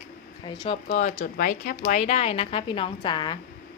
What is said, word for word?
ใครชอบก็จดไว้แคปไว้ได้นะคะพี่น้องจ๋า